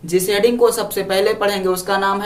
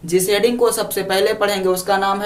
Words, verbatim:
जिस हेडिंग को सबसे पहले पढ़ेंगे उसका नाम है